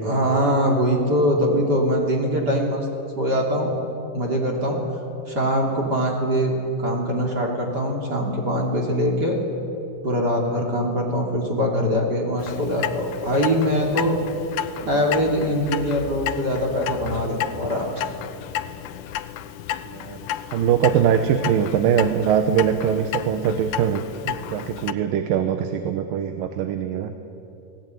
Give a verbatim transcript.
हाँ वही तो, तभी तो मैं दिन के टाइम मस्त सो जाता हूँ, मजे करता हूँ। शाम को पाँच बजे काम करना स्टार्ट करता हूँ, शाम के पाँच बजे से लेके पूरा रात भर काम करता हूँ, फिर सुबह घर जाके मस्त सो जाता हूँ भाई। मैं तो एवरेज इंजीनियर लोग से ज्यादा पैसा बना देता हूँ आराम से। हम लोग का तो नाइट शिफ्ट नहीं होता ना यार, रात में इलेक्ट्रॉनिक्स का कौन सा ट्यूशन जाके कुरियर दे के आऊंगा किसी को, मैं कोई मतलब ही नहीं है ना।